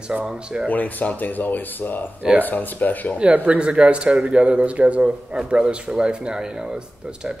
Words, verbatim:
songs, yeah. Winning something is always, uh, always yeah. sounds special. Yeah, it brings the guys tighter together. Those guys are, are brothers for life now, you know, those, those type of